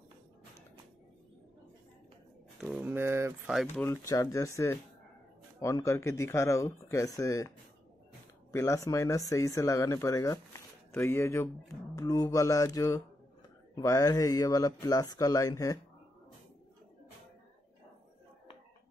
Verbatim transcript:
तो मैं five volt charger से ऑन करके दिखा रहा हूँ कैसे प्लस माइनस सही से लगाने पड़ेगा। तो ये जो ब्लू वाला जो वायर है ये वाला प्लस का लाइन है,